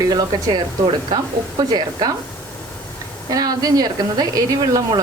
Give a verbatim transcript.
പൊടികളൊക്കെ ചേർത്ത് കൊടുക്കാം. ഉപ്പ് ചേർക്കാം. ഞാൻ ആദ്യം ചേർക്കുന്നത് എരിവുള്ള മുളക്